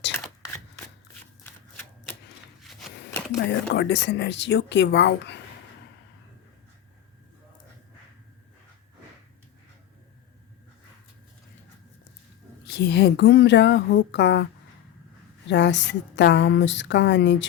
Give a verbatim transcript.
by your goddess energy. Okay, wow. ये है गुमराहों का रास्ता, मुस्कान